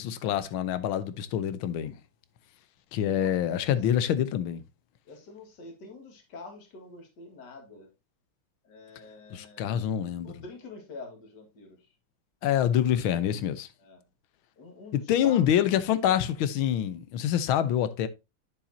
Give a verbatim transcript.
os clássicos lá, né? A Balada do Pistoleiro também. Que é. Acho que é dele, acho que é dele também. Essa eu não sei. Tem um dos carros que eu não gostei nada. Dos carros eu não O lembro. Drink no Inferno dos Vampiros. É, o Drink do Inferno, esse mesmo. É. Um, um E dos tem um carros. dele que é fantástico, que assim. Não sei se você sabe, o hotel.